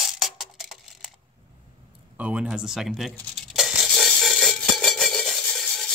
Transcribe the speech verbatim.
Owen has the second pick.